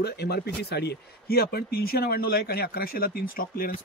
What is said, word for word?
एमआरपीची साडी आहे ही आपण तीनशे नव्याण्णव ला एक आणि अकराशे ला तीन स्टॉक क्लिअरन्स